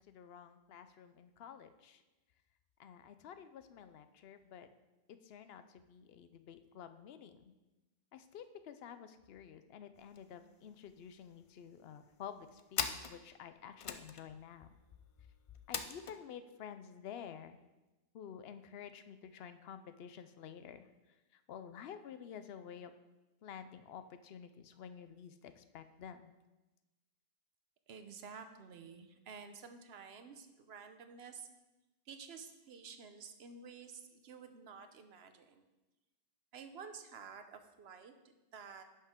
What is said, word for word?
to the wrong classroom in college. Uh, I thought it was my lecture, but it turned out to be a debate club meeting. I stayed because I was curious, and it ended up introducing me to uh, public speaking, which I actually enjoy now. I even made friends there who encouraged me to join competitions later. Well, life really has a way of planting opportunities when you least expect them. Exactly. And sometimes randomness teaches patience in ways you would not imagine. I once had a flight that